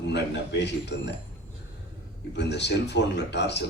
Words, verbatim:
முன்னாடி நான் பேசிகிட்டு இருந்தேன். இப்போ இந்த செல்ஃபோனில் டார்ச்சர்